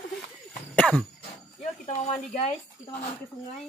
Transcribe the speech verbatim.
Yuk kita mau mandi guys, kita mau mandi ke sungai.